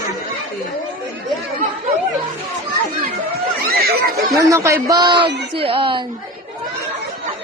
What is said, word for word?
Nano kay bag si An.